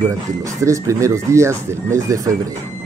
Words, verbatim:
durante los tres primeros días del mes de febrero.